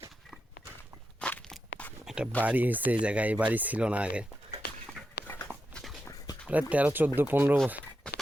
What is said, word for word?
একটা বাড়ি হয়েছে এই জায়গায়, এই বাড়ি ছিল না আগে। প্রায় তেরো চোদ্দো পনেরো